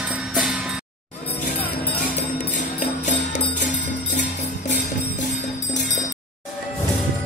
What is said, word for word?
(no speech)